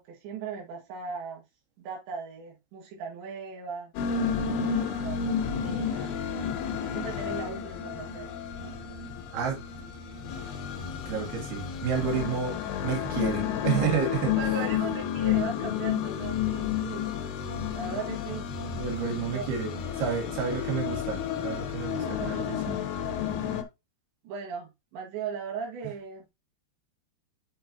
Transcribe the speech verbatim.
que siempre me pasás data de música nueva. Siempre tenés la última información. Ah, claro que sí. Mi algoritmo me quiere. Mi algoritmo me quiere, va a cambiar todo. La verdad que sí. Mi algoritmo me quiere, sabe, sabe lo que me gusta, sabe lo que me gusta. Bueno, Mateo, la verdad que